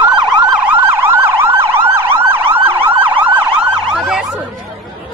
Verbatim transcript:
Adesso